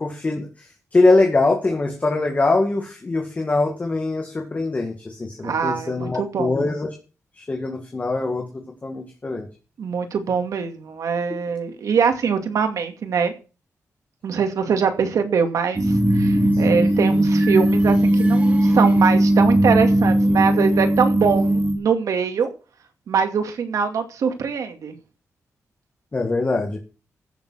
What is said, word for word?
o fin... que ele é legal, tem uma história legal e o, e o final também é surpreendente, assim, você não ah, pensa numa coisa, chega no final é outro totalmente diferente. Muito bom mesmo. É... E assim, ultimamente, né, não sei se você já percebeu, mas é, tem uns filmes assim que não são mais tão interessantes, né, às vezes é tão bom no meio, mas o final não te surpreende. É verdade.